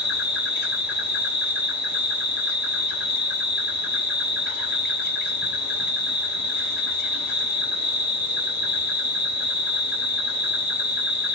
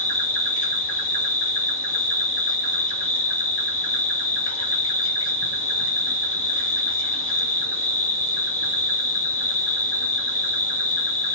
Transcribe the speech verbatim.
(no speech)